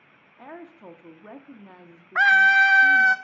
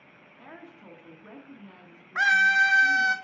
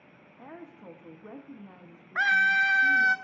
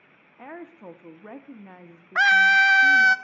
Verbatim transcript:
Aristotle recognizes between two